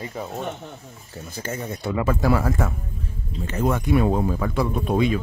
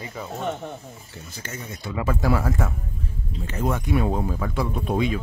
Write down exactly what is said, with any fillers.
Ahora, que no se caiga, que estoy en la parte más alta. Me caigo de aquí, me, me parto los dos tobillos.